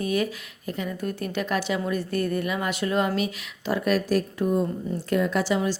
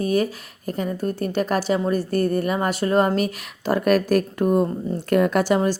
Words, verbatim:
দিয়ে এখানে দুই তিনটা কাঁচামরিচ দিয়ে দিলাম। আসলেও আমি তরকারিতে একটু কাঁচামরিচ